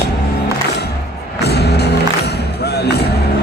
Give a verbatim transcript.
Riley.